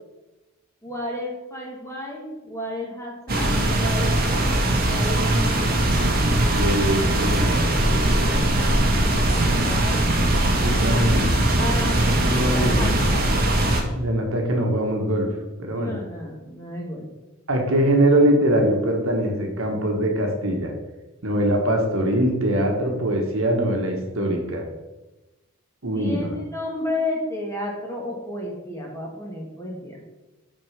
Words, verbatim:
water pipeline, water has se nota que no jugamos golf, pero bueno. No, nada, nada de golf. ¿A qué género literario pertenece Campos de Castilla? Novela pastoril, teatro, poesía, novela histórica. Uy, ¿tiene no. nombre de teatro o poesía? Voy a poner poesía.